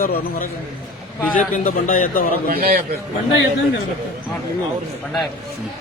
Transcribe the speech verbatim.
ಬಿಜೆಪಿಯಿಂದ ಬಂಡಾಯ ಎದ್ದ ಹೊರಗೆ ಬಂಡಾಯ ಬಂಡಾಯ